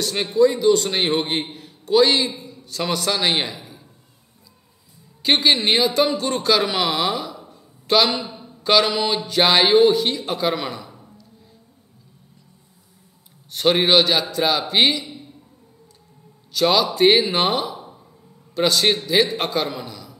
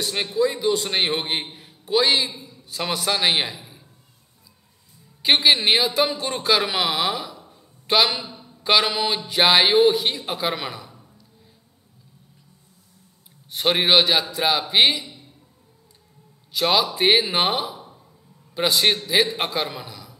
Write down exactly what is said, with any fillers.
इसमें कोई दोष नहीं होगी, कोई समस्या नहीं आएगी, क्योंकि नियतम कुरु कर्म त्वम कर्मो जायो ही अकर्मणा शरीर यात्रापि च ते न प्रसिद्धेत अकर्मणा।